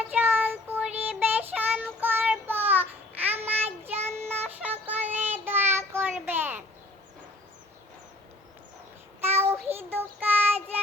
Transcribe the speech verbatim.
চল পরিবেশন করব, আমার জন্য সকলে দোয়া করবেন। তাওহীদ